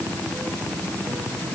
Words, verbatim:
(no speech)